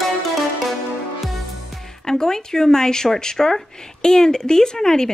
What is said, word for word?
I'm going through my shorts drawer, and these are not even